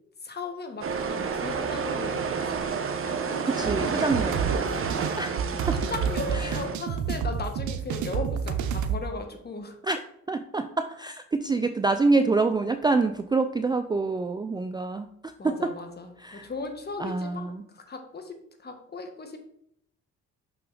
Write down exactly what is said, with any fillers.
사오면 막 그치 사장님이라고 사장님이라고 하는데 나 나중에 그 영어 목상 다 버려가지고 그치 이게 또 나중에 돌아보면 약간 부끄럽기도 하고 뭔가 맞아 맞아 좋은 추억이지만 아. 갖고 싶 갖고 있고 싶